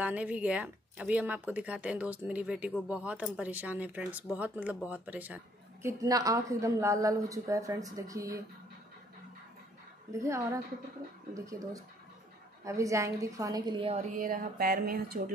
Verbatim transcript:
आने भी गया। अभी हम आपको दिखाते हैं दोस्त मेरी बेटी को। बहुत हम परेशान हैं फ्रेंड्स, बहुत मतलब बहुत परेशान। कितना आँख एकदम लाल लाल हो चुका है फ्रेंड्स। देखिए ये देखिए और आँख ऊपर देखिए दोस्त। अभी जाएंगे दिखवाने के लिए। और ये रहा पैर में यहाँ चोट